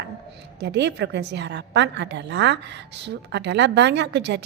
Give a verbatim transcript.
Jadi frekuensi harapan adalah adalah banyak kejadian